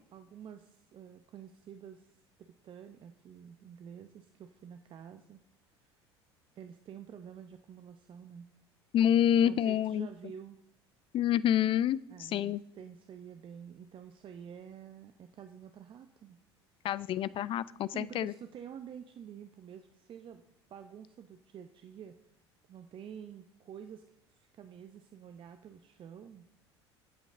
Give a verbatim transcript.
algumas uh, conhecidas britânicas, inglesas, que eu fui na casa, eles têm um problema de acumulação, né? Eu não sei se tu já Muito. viu. Uhum, É, eles sim. têm isso aí, é bem. Então isso aí é, é casinha para rato, né? Casinha para rato, com E, tu- e se certeza. tu tem um ambiente limpo, mesmo que seja bagunça do dia a dia, tu não tem coisas que tu fica meses sem olhar pelo chão,